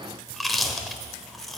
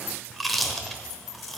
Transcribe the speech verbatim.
(no speech)